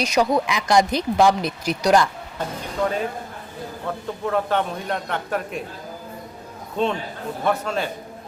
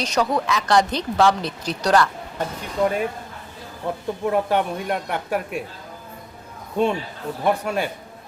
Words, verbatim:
সহ একাধিক বাম নেতৃত্বরা। কর্তব্যরতা মহিলা ডাক্তারকে খুন ও ধর্ষণের